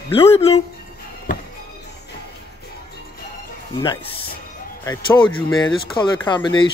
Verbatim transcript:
Bluey blue. Nice. I told you, man, this color combination